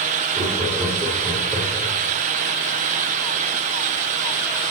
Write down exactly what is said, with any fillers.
(no speech)